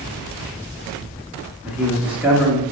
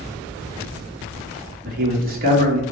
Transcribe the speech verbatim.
He was discovered